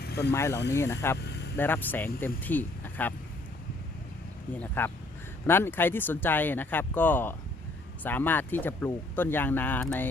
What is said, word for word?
ต้นไม้เหล่านี้นะครับได้รับแสงเต็มที่นะครับนี่นะครับเพราะนั้นใครที่สนใจนะครับก็สามารถที่จะปลูกต้นยางนาใน